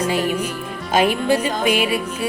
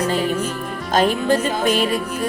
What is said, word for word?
ஐம்பது பேருக்கு